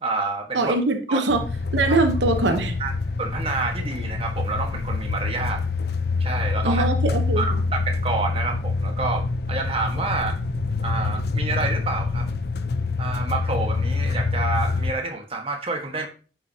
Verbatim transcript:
อ่า เป็นบท ต้อง แนะนำตัวก่อน สนทนาที่ดีนะครับผม เราต้องเป็นคนมีมารยาท ใช่ เราตอ๋อ ้อง แนะ โอเค ความรู้ๆ จักกันก่อนนะครับผม แล้วก็อาจจะถามว่า อ่า "มีอะไรหรือเปล่าครับ? อ่า มาโผล่แบบนี้ อยากจะ มีอะไรที่ผมสามารถช่วยคุณได้"